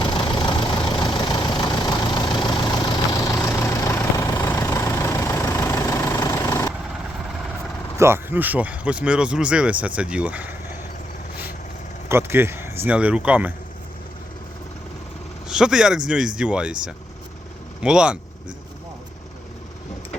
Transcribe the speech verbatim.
Так, ну що, ось ми розгрузили все це діло. Катки зняли руками. Що ти, Ярик, з нього здіваєшся? Мулан!